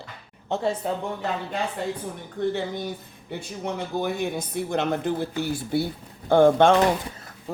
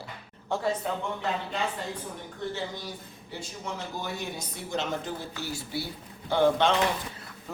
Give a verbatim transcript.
Okay, so boom, y'all, you guys stay tuned. And clear, that means that you want to go ahead and see what I'm going to do with these beef uh, bones.